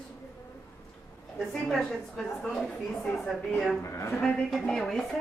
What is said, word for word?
Eu sempre achei as coisas tão difíceis, sabia? Você vai ver que é meu. Esse é